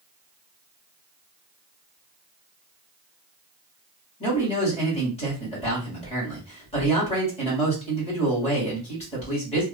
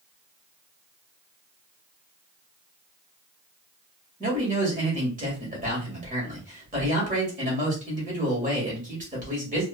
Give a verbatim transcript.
Nobody knows anything definite about him, apparently, but he operates in a most individual way and keeps the police busy.